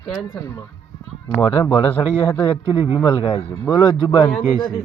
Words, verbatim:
ટેન્શનમાં મોઢા બોડા સડી જાય તો એક્ચ્યુઅલી વિમલ ગાય છે. બોલો જુબાન કે છે.